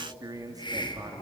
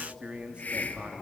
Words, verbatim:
experience and body.